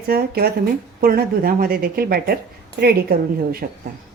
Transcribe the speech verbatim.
किंवा तुम्ही पूर्ण दुधामध्ये देखील बॅटर रेडी करून घेऊ शकता.